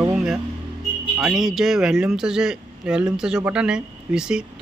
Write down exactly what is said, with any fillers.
बघून घ्या. आणि जे व्हॉल्यूमचं जे व्हॉल्यूमचं जो बटन आहे व्ही सी